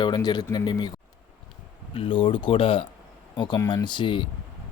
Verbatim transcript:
ఇవ్వడం జరుగుతుందండి. మీకు లోడ్ కూడా ఒక మనిషి